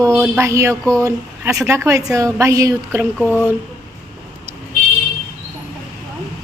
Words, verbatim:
कोण, बाह्य कोण असं दाखवायचं. बाह्य युतक्रम कोण.